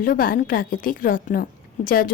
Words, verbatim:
মূল্যবান প্রাকৃতিক রত্ন, যা